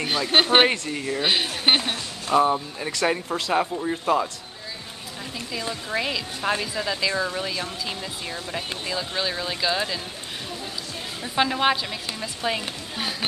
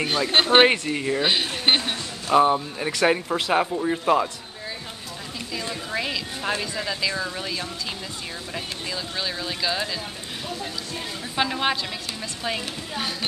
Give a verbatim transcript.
like crazy here. Um, an exciting first half. What were your thoughts? I think they look great. Bobby said that they were a really young team this year, but I think they look really, really good, and they're fun to watch. It makes me miss playing.